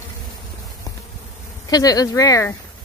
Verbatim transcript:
Because it was rare.